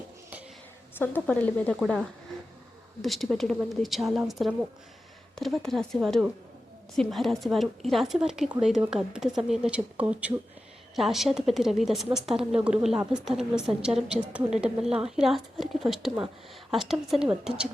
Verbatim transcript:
సొంత పనుల మీద కూడా దృష్టి పెట్టడం అనేది చాలా అవసరము. తర్వాత రాశివారు సింహరాశివారు. ఈ రాశి వారికి కూడా ఇది ఒక అద్భుత సమయంగా చెప్పుకోవచ్చు. రాశ్యాధిపతి రవి దశమ స్థానంలో, గురువు లాభస్థానంలో సంచారం చేస్తూ ఉండటం వల్ల ఈ రాశి వారికి ఫస్ట్ మా అష్టమ శని వర్తించి